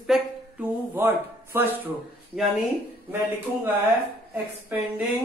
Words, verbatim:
respect to what, first row, यानी मैं लिखूंगा एक्सपेंडिंग